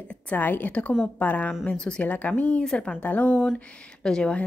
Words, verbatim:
tie. Esto es como para ensuciar la camisa, el pantalón, lo llevas